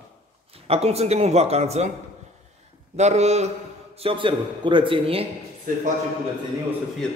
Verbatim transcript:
Acum suntem în vacanță, dar se observă curățenie. Se face curățenie, o să fie